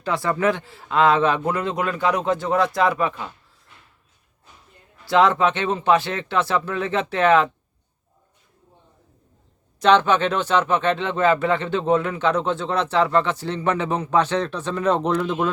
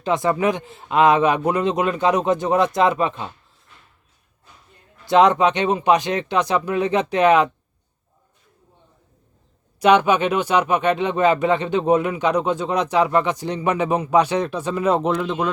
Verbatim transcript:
একটা আছে আপনার গোল্ডেন গোল্ডেন কারুকার্য করা চার পাখা চার পাখা এবং পাশে একটা আছে আপনার লেগে চার পাখা, এটাও চার পাখা, এটা লাগবে ব্ল্যাকের ভিতরে গোল্ডেন কারুকার্য করা চার পাখা সিলিং ফ্যান এবং পাশে একটা আছে গোল্ডেন গোল্ডেন